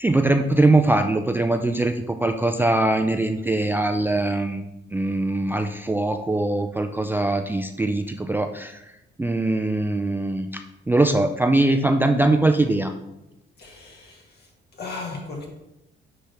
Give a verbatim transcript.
Sì, potrem- potremmo farlo, potremmo aggiungere tipo qualcosa inerente al, mm, al fuoco, qualcosa di spiritico, però mm, non lo so, fammi, fam- dam- dammi qualche idea. Ah, qualche...